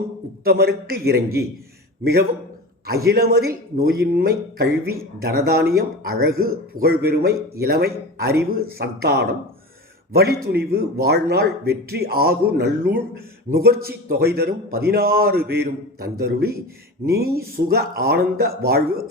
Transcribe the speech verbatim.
உத்தமருக்கு இறங்கி மிகவும் அகிலமதில் நோயின்மை கல்வி தனதானியம் அழகு புகழ்பெருமை இளமை அறிவு சந்தானம் வழித்துணிவு வாழ்நாள் வெற்றி ஆகு நல்லூழ் நுகர்ச்சி தொகை தரும் பதினாறு பேரும் தந்தருளி நீ சுக ஆனந்த வாழ்வு